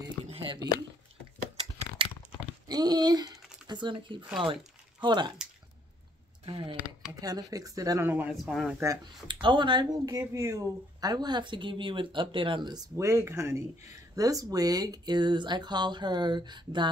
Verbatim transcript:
big and heavy. And it's gonna keep falling. Hold on. Alright, I kind of fixed it. I don't know why it's falling like that. Oh, and I will give you, I will have to give you an update on this wig, honey. This wig is, I call her Don